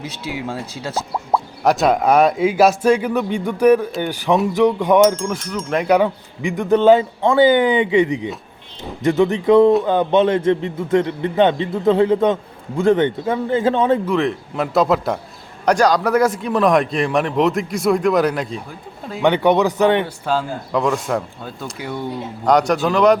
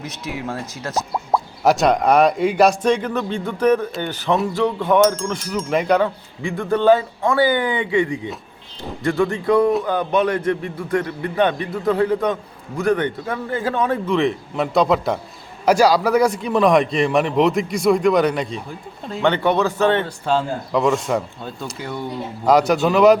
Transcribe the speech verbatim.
বৃষ্টি মানে ছিটা। আচ্ছা, এই গাছ থেকে কিন্তু বিদ্যুতের সংযোগ হওয়ার কোনো সুযোগ নাই, কারণ বিদ্যুতের লাইন অনেক এইদিকে। যে যদি কেউ বলে যে বিদ্যুতের না বিদ্যুতের হইলে তো বুঝে দেয় তো, কারণ এখানে অনেক দূরে মানে তফাৎটা। আচ্ছা, আপনাদের কাছে কি মনে হয় কি মানে ভৌতিক কিছু হইতে পারে নাকি? মানে কবরস্থানে কবরস্থান হয়তো কেউ। আচ্ছা, ধন্যবাদ।